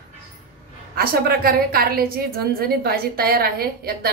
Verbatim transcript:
अशा प्रकारे कारल्याची झणझणीत भाजी तयार आहे. एकदा